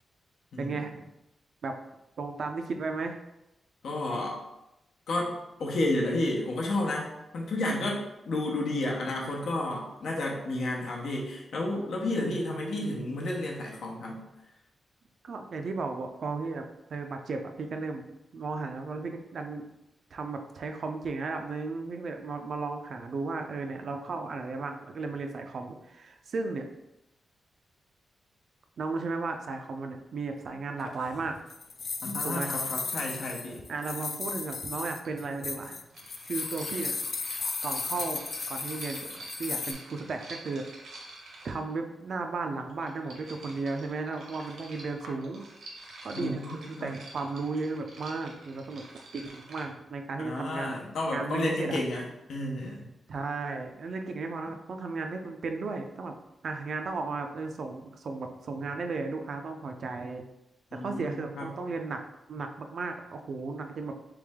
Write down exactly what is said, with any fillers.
เป็นไงอืมแบบตรงตามที่คิดไว้ไหมก็ก็โอเคอยู่นะพี่ผมก็ชอบนะมันทุกอย่างก็ดูดูดีอ่ะอนาคตก็น่าจะมีงานทำพี่แล้วแล้วพี่ล่ะพี่ทำไมพี่ถึงมาเลือกเรียนสายคอมครับก็อย่างที่บอกพอพี่แบบเออบาดเจ็บอะพี่ก็เริ่มมองหาแล้วพี่ก็ดันทำแบบใช้คอมเก่งระดับนึงพี่ก็เลยมามาลองหาดูว่าเออเนี่ยเราเข้าอะไรได้บ้างก็เลยมาเรียนสายคอมซึ่งเนี่ยน้องรู้ใช่ไหมว่าสายคอมมันเนี่ยมีแบบสายงานหลากหลายมากอ่าถูกไหมครับครับใช่ใช่พี่อ่ะเรามาพูดถึงกับน้องอยากเป็นอะไรดีกว่าคือตัวพี่เนี่ยก่อนเข้าก่อนที่เรียนพี่อยากเป็นฟูลสแต็กก็คือทำเว็บหน้าบ้านหลังบ้านได้หมดด้วยตัวคนเดียวใช่ไหมแล้วว่ามันต้องเงินเดือนสูง ก็ดีนะแต่ความรู้เยอะแบบมากคือเราต้องแบบเก่งมากในการอ่าที่จะทำงานต้องแบบงานต้องเรียนไม่เสร็จอ่ะเก่งๆอ่ะอืมใช่แล้วเรื่องเก่งไม่พอนะต้องทำงานได้มันเป็นด้วยต้องแบบอ่ะงานต้องออกมาเออส่งส่งแบบส่งงานได้เลยลูกค้าต้องพอใจแต่อืมข้อเสียคือครับต้องต้องเรียนหนักหนักมากๆโอ้โหหนักจนแบบ